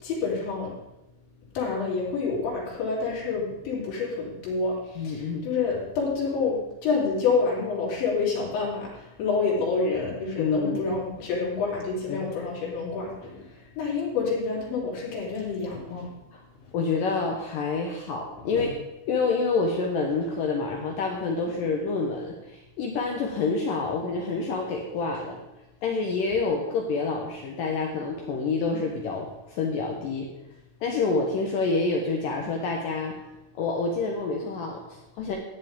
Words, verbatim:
基本上。当然了，也会有挂科，但是并不是很多。嗯、就是到最后卷子交完之后，老师也会想办法捞一捞人，就是能不让学生挂就尽量不让学生挂。那英国这边他们老师改卷子严吗？我觉得还好，因为因为因为我学文科的嘛，然后大部分都是论文，一般就很少，我感觉很少给挂的。但是也有个别老师，大家可能统一都是比较分比较低。但是我听说也有，就假如说大家，我我记得如果没错的话，好像